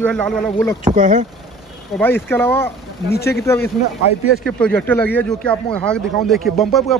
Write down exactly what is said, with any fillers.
जो है लाल वाला वो लग चुका है। और भाई इसके अलावा नीचे की तरफ इसमें आई पी एस के प्रोजेक्टर लगी है जो कि आपको यहाँ दिखाऊँ। देखिए बम्पर पूरा